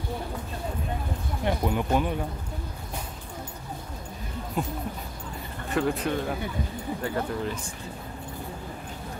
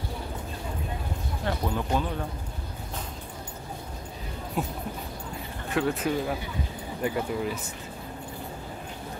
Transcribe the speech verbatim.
Ah, puno-puno lang. Turo-turo lang. Like a tourist.